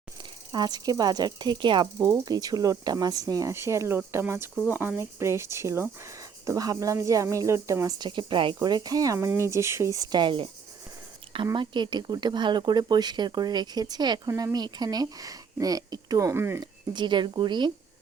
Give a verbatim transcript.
আজকে বাজার থেকে আব্বু কিছু লোট্টা মাছ নিয়ে আসে, আর লোট্টা মাছগুলো অনেক ফ্রেশ ছিল। তো ভাবলাম যে আমি লোট্টা মাছটাকে ফ্রাই করে খাই আমার নিজস্ব স্টাইলে। আম্মা কেটে কুটে ভালো করে পরিষ্কার করে রেখেছে। এখন আমি এখানে একটু জিরার গুঁড়ি,